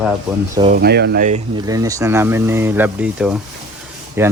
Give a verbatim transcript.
hapon. So ngayon ay nilinis na namin ni Love dito.